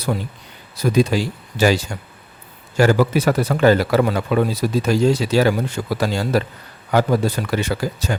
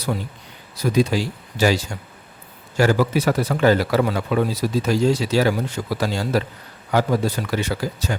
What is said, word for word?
સોની શુદ્ધિ થઈ જાય છે। જ્યારે ભક્તિ સાથે સંકળાયેલા કર્મના ફળોની શુદ્ધિ થઈ જાય છે ત્યારે મનુષ્ય પોતાની અંદર આત્મદર્શન કરી શકે છે।